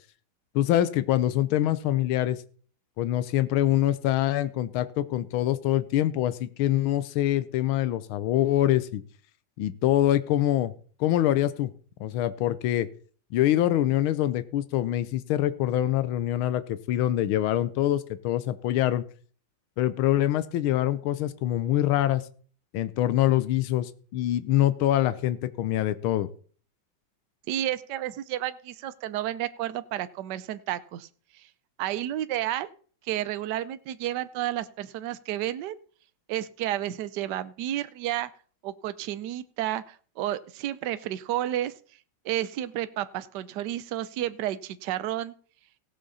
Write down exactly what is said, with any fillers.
Tú sabes que cuando son temas familiares, pues no siempre uno está en contacto con todos todo el tiempo, así que no sé el tema de los sabores y, y todo, y cómo, cómo lo harías tú. O sea, porque yo he ido a reuniones donde justo me hiciste recordar una reunión a la que fui donde llevaron todos, que todos se apoyaron, pero el problema es que llevaron cosas como muy raras en torno a los guisos y no toda la gente comía de todo. Sí, es que a veces llevan guisos que no ven de acuerdo para comerse en tacos. Ahí lo ideal que regularmente llevan todas las personas que venden es que a veces llevan birria o cochinita o siempre hay frijoles, eh, siempre hay papas con chorizo, siempre hay chicharrón.